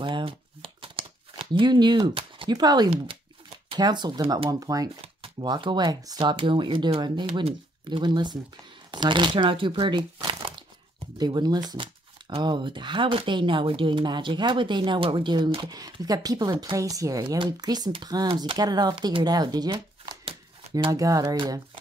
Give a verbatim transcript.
Wow. You knew. You probably counseled them at one point. Walk away. Stop doing what you're doing. They wouldn't. They wouldn't listen. It's not going to turn out too pretty. They wouldn't listen. Oh, how would they know we're doing magic? How would they know what we're doing? We've got people in place here. Yeah, we've greased some palms. We got it all figured out, did you? You're not God, are you?